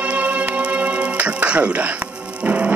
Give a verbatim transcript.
Kokoda.